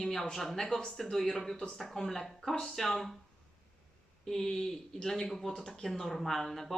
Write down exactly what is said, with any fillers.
nie miał żadnego wstydu i robił to z taką lekkością i, i dla niego było to takie normalne, bo